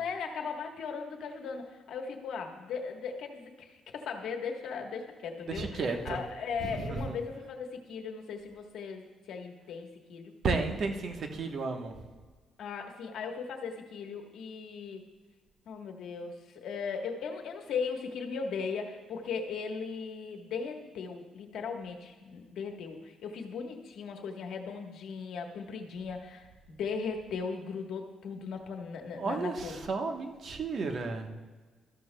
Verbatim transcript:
Ele acaba mais piorando do que ajudando. Aí eu fico, ah, de, de, quer, dizer, quer saber, deixa, deixa quieto. Deixa viu? quieto. Ah, é, uma vez eu fui fazer sequilho, não sei se você, se aí tem sequilho. Tem, tem sim sequilho, amo. Ah, sim, aí eu fui fazer sequilho e... Oh, meu Deus. É, eu, eu, eu não sei, o sequilho me odeia, porque ele derreteu, literalmente, derreteu. Eu fiz bonitinho, umas coisinhas redondinhas, compridinhas, derreteu e grudou tudo na panela. Olha na só, mentira.